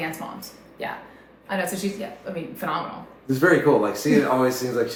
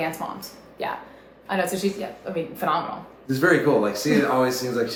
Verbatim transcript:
Dance moms. Yeah. I know. So she's, yeah, I mean, phenomenal. It's very cool. Like, Sia always seems like